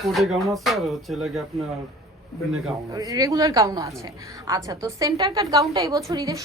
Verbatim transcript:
কোটি গাউন আছে আর হচ্ছে লাগে আপনার রেগুলার গাউন আছে। আচ্ছা, তো সেন্টার কাট গাউনটা এই বছর ঈদের